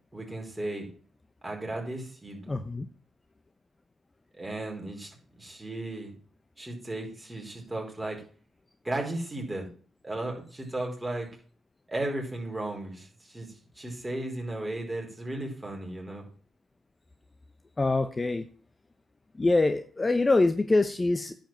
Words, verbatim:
we can say agradecido. Uh-huh. And it, she she takes she, she talks like gradecida. Ela, she talks like everything wrong. She, she says in a way that's really funny, you know. Okay. Yeah, uh, you know, it's because she's